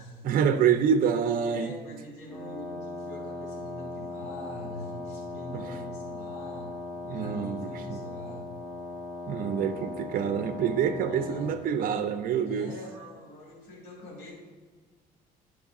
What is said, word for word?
Era proibida? Ai. É, porque teve um que enfiou a cabeça dentro da privada, a gente espremeu a cabeça lá, ficou Não, tudo bicho. misturado. Não, é complicado, né? Prender a cabeça dentro da privada, meu Deus. É, o maluco prendeu a cabeça.